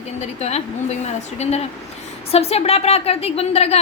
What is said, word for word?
के अंदर ही तो है, मुंबई महाराष्ट्र के अंदर है। सबसे बड़ा प्राकृतिक बंदरगाह